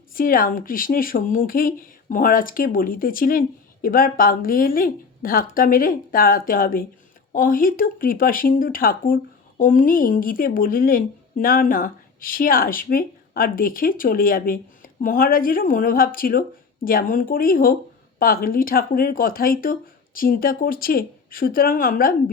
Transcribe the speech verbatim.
শ্রীরামকৃষ্ণের সম্মুখেই মহারাজকে বলিতেছিলেন, এবার পাগলি এলে ধাক্কা মেরে তাড়াতে হবে। অহেতুক কৃপাসিন্ধু ঠাকুর অমনি ইঙ্গিতে বলিলেন, না না, সে আসবে আর দেখে চলে যাবে। মহারাজেরও মনোভাব ছিল, যেমন করেই হোক পাগলি ঠাকুরের কথাই তো চিন্তা করছে, সুতরাং আমরা